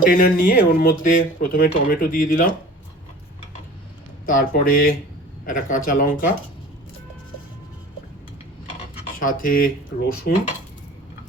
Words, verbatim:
container নিয়ে ওর মধ্যে প্রথমে টমেটো দিয়ে দিলাম, তারপরে একটা কাঁচা লঙ্কা, সাথে রসুন,